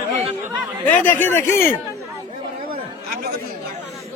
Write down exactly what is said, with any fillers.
দেখি দেখি